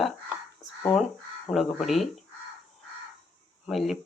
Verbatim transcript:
spoon മുളക് പൊടി, മല്ലി